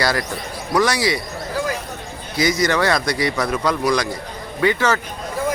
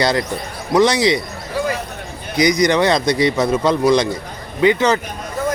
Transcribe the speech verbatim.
Carrot. ముల్లంగి KG ఇరవై, అర్ధ కేజీ పది రూపాయలు ముల్లంగి. బీట్రూట్